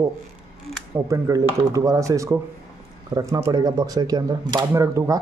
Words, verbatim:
Open कर ले तो दोबारा से इसको रखना पड़ेगा बक्से के अंदर, बाद में रख दूँगा।